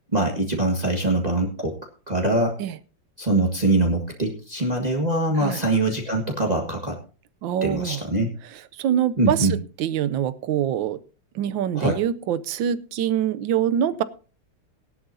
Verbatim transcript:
まあ、一番最初のバンコクから、ええ。その次の目的地までは、まあ、はい。さんよじかんとかはかかあってましたあ。ね。そのバスっうんうん。ていうのはこう、日本ではい。いうこう通勤用のバ